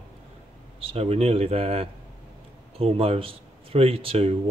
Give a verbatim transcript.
So we're nearly there, almost. Three, two, one.